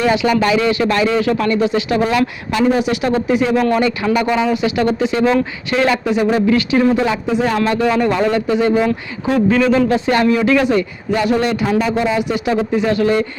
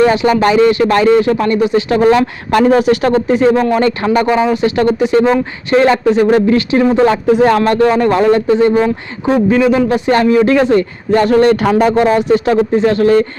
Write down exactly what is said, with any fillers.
আসলাম, বাইরে এসে বাইরে এসে পানি দেওয়ার চেষ্টা করলাম, পানি দেওয়ার চেষ্টা করতেছি এবং অনেক ঠান্ডা করানোর চেষ্টা করতেছি এবং সেই লাগতেছে, পুরো বৃষ্টির মতো লাগতেছে, আমাকে অনেক ভালো লাগতেছে এবং খুব বিনোদন পাচ্ছি আমিও। ঠিক আছে, যে আসলে ঠান্ডা করার চেষ্টা করতেছি আসলে